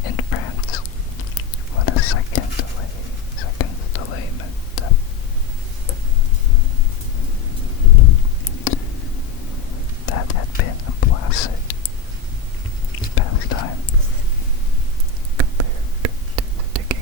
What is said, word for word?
in France for the second delay, second delayment. That had been a placid pastime compared to sticking